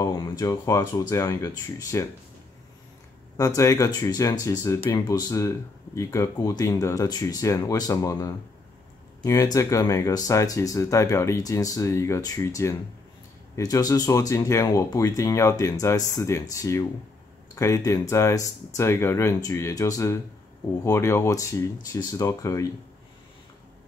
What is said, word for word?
我们就画出这样一个曲线。那这一个曲线其实并不是一个固定的的曲线，为什么呢？因为这个每个筛其实代表粒径是一个区间，也就是说，今天我不一定要点在 四点七五， 可以点在这个 range， 也就是五或六或七，其实都可以。